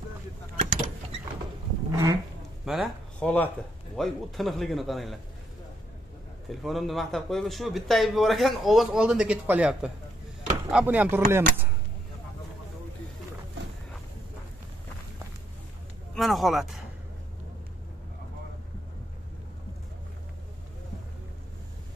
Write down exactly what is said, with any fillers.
Mana holati. Voy, u tiniqligini qaranglar. Telefonimni maqtab qo'yib, shu bitta aybi bor ekan, ovoz oldinda ketib qolyapti. Ha, buni ham turlaymiz. Mana holat.